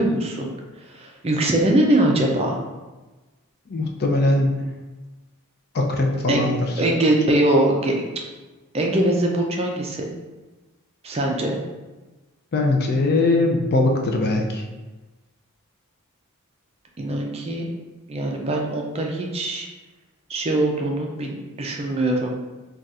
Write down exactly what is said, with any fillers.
musun? Yükseleni ne acaba? Muhtemelen akrep En, falandır. enge, e, yo, ge- engebeze burcu hangisi sence? Bence balıktır belki. İnan ki yani ben onda hiç şey olduğunu bil- düşünmüyorum.